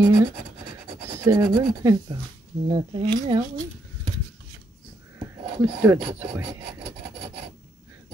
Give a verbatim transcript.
seven, about nothing on that one. Let's do it this way.